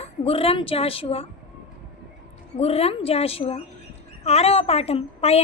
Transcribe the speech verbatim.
గుర్రం జాషువా గుర్రం జాషువా ఆరవ పాఠం పయనం.